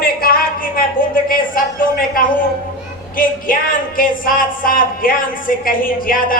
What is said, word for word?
ने कहा कि मैं बुद्ध के शब्दों में कहूं कि ज्ञान के साथ साथ ज्ञान से कहीं ज्यादा